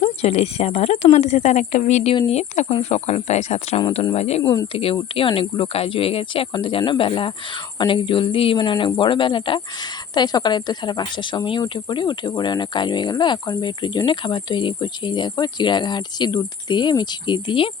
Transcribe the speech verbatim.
তো চলে এসেছি আবারও তোমাদের সাথে আর একটা ভিডিও নিয়ে। তো এখন সকাল প্রায় সাতটার মতন বাজে, ঘুম থেকে উঠে অনেকগুলো কাজ হয়ে গেছে। এখন তো জানো বেলা অনেক জলদি, মানে অনেক বড় বেলাটা, তাই সকালে তো সাড়ে পাঁচটার সময় উঠে পড়ি উঠে পড়ে অনেক কাজ হয়ে গেল। এখন বেটুর জন্য খাবার তৈরি করছি। দেখো চিড়া ঘাটছি দুধ দিয়ে, মিষ্টি দিয়ে।